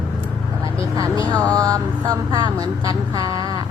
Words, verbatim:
สวัสดีค่ะแม่ออมซ่อมผ้าเหมือนกันค่ะ